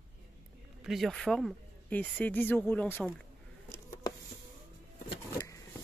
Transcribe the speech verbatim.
plusieurs formes et c'est dix euros l'ensemble.